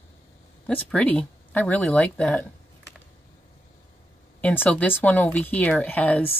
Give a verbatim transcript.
It's pretty. I really like that. And so this one over here has